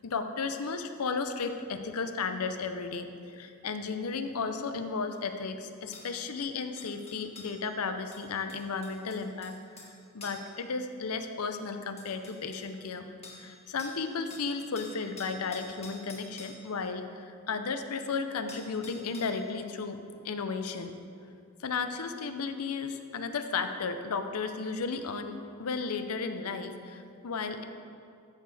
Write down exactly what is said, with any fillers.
Doctors must follow strict ethical standards every day. Engineering also involves ethics, especially in safety, data privacy, and environmental impact, but it is less personal compared to patient care. Some people feel fulfilled by direct human connection, while others prefer contributing indirectly through innovation. Financial stability is another factor. Doctors usually earn well later in life, while